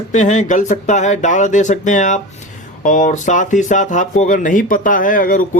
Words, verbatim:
सकते हैं, गल सकता है, डाल दे सकते हैं आप। और साथ ही साथ आपको अगर नहीं पता है, अगर